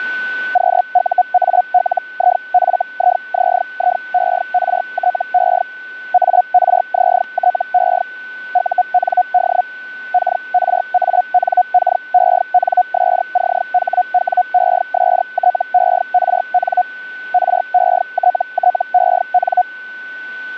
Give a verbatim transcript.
(no speech)